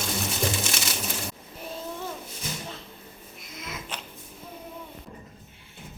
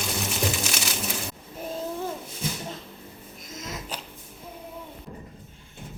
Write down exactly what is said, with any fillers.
(no speech)